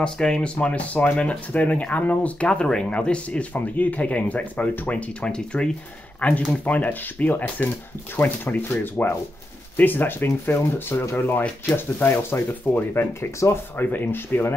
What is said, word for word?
Games, my name is Simon. Today we're looking at Animals Gathering. Now this is from the U K Games Expo twenty twenty-three and you can find it at Spiel Essen twenty twenty-three as well. This is actually being filmed, so it'll go live just a day or so before the event kicks off over in Spiel